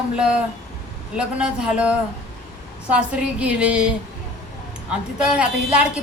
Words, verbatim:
जमलं, लग्न झालं, सासरी गेली आणि तिथं आता ही लाडकी